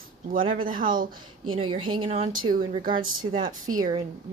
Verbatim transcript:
whatever the hell, you know, you're hanging on to in regards to that fear, and